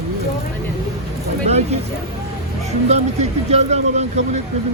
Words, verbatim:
Belki şundan bir teklif geldi ama ben kabul etmedim.